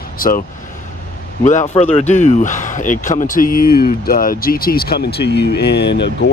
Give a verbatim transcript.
So without further ado, it coming to you, uh, G T's coming to you in Gordon.